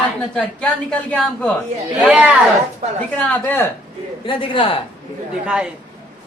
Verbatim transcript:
क्या निकल गया हमको? दिख रहा है? कितना दिख रहा है? दिखाए